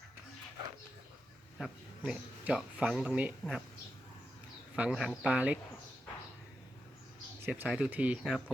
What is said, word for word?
ครับเนี่ยเจาะฝังตรงนี้นะครับฝังหางปลาเล็กเสียบสายดูทีนะครับ